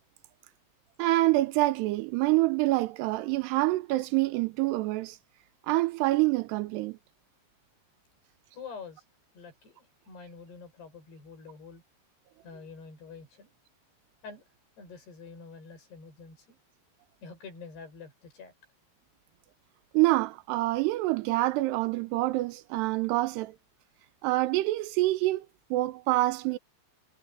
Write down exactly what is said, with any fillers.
And exactly, mine would be like, uh, you haven't touched me in two hours. I'm filing a complaint. Two hours, lucky. Mine would, you know, probably hold a whole, uh, you know, intervention. And this is a, you know, wellness emergency. Your kidneys have left the chat. Now, uh, you would gather other bottles and gossip. Uh, did you see him walk past me?